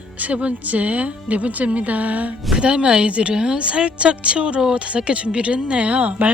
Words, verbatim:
세 번째, 네 번째입니다. 그 다음에 아이들은 살짝 채우러 다섯 개 준비를 했네요.